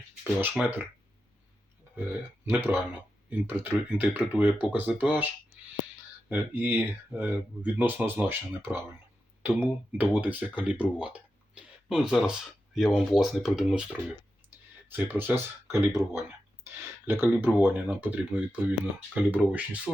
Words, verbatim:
pH-метр неправильно інтерпретує покази pH і відносно значно неправильно. Тому доводиться калібрувати. Ну і зараз я вам, власне, продемонструю цей процес калібрування. Для калібрування нам потрібно відповідно калібровочні